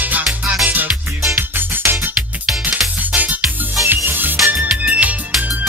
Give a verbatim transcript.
(no speech)